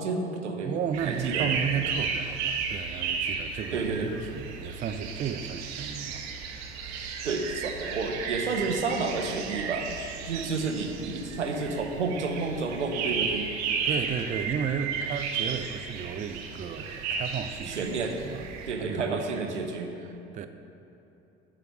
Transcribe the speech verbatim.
接触不懂这个。哦，那也记得报名那课。对，我记得这个。对对对，也算是这也算是。对，算我也算是香港的权益吧。就就是你你他一直从梦中梦中梦对不对？对对对，因为它结尾不是留了一个开放性悬念的，对对，开放性的结局。